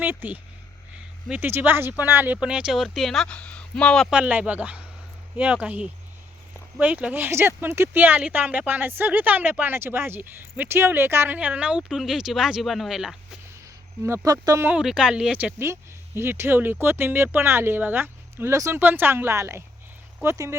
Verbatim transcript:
मेथी मेथीची भाजी पण आली, पण याच्यावरती आहे ना मावा पडलाय बघा. या का ही बघितलं का, ह्याच्यात पण किती आली तांबड्या पानाची, सगळी तांबड्या पानाची भाजी मी ठेवली, कारण ह्याला ना उपटून घ्यायची भाजी बनवायला. मग फक्त मोहरी काढली याच्यातली, ही ठेवली. कोथिंबीर पण आली आहे बघा, लसूण पण चांगला आलाय. कोथिंबीर